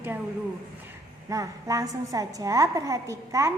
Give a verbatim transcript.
dahulu. Nah, langsung saja perhatikan